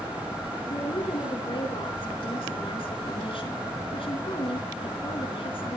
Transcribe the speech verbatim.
The original buildings were densely insulated, which improved the quality of